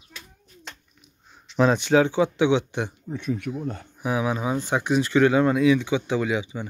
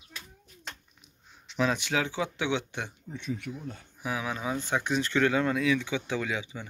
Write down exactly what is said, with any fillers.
Mana tishlari katta katta. uchinchi bola. Ha, mana mana sakkizinchi ko'raylar, mana endi katta bo'lyapti mana.